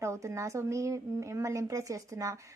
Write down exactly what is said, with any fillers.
అవుతున్నా, సో మీ మిమ్మల్ని ఇంప్రెస్ చేస్తున్నా,